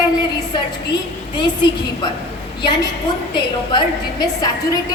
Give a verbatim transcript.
पहले रिसर्च की देसी घी पर, यानी उन तेलों पर जिनमें सैचुरेटेड